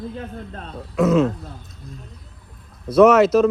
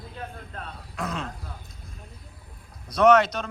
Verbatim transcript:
জয় তোর